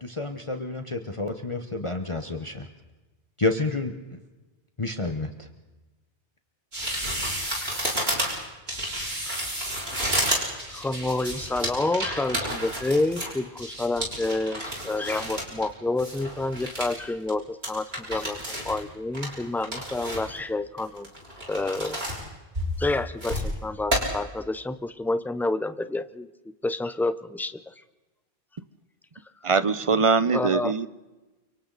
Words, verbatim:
دوست دارم بیشتر ببینم چه اتفاقاتی میفته، برام جذاب شه. یاسین جون میشنویمت. خانم آقایون سلام، سلامتون بخیر. خیلی خوشحالم که دارم با مافیا بازی میکنم. یه قلب که میاد از همتون جمع کنم آیدین. خیلی ممنون سلام وقتی جایز خانم. ببخشید بچه که من باید حرف نداشتم، پشت مایکم نبودم طبیعتی داشتم صداتون میشنیدم. عروس هلندی داری؟